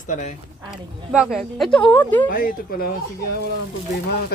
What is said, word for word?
Bakit? Ito oh, di. Ay, ito pala. Sige, wala kang problema.